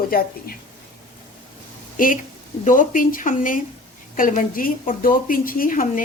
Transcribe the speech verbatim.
हो जाती है। एक दो पिंच हमने कलवंजी और दो पिंच ही हमने